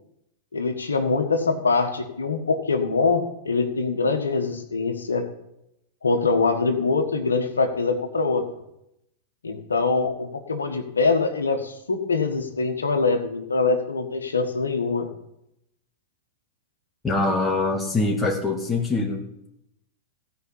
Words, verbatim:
ele tinha muito essa parte que um Pokémon ele tem grande resistência contra um atributo e grande fraqueza contra outro. Então, o Pokémon de pedra ele é super resistente ao elétrico, então o elétrico não tem chance nenhuma. Ah, sim, faz todo sentido.